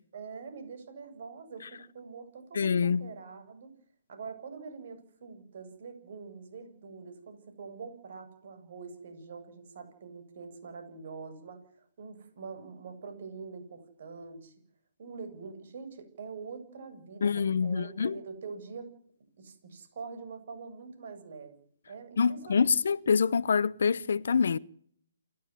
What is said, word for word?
É, me deixa nervosa, eu fico com o humor totalmente Sim. alterado. Agora, quando eu me alimento frutas, legumes, verduras, quando você for um bom prato com arroz, feijão, que a gente sabe que tem nutrientes maravilhosos, uma, um- uma, uma proteína importante, um legume. Gente, é outra vida, é outra Uhum. vida. O teu dia dis- discorre de uma forma muito mais leve. É Não, com impressionante. certeza eu concordo perfeitamente.